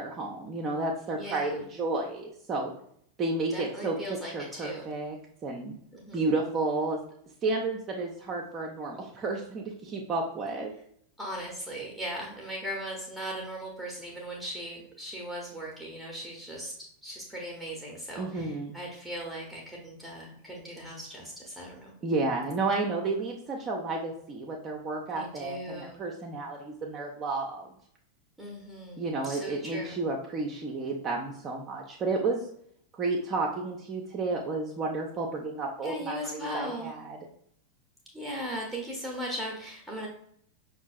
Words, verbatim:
their home. You know, that's their yeah. pride and joy. So they make Definitely it so picture like it perfect and mm-hmm. beautiful. Standards that is hard for a normal person to keep up with. Honestly, yeah. And my grandma's not a normal person, even when she she was working. You know, she's just she's pretty amazing. So mm-hmm. I'd feel like I couldn't uh, couldn't do the house justice. I don't know. Yeah, no, I know they leave such a legacy with their work ethic and their personalities and their love. Mm-hmm. You know, so it, it makes you appreciate them so much. But it was great talking to you today. It was wonderful bringing up old yeah, memories well. I had. Yeah, thank you so much. I'm I'm gonna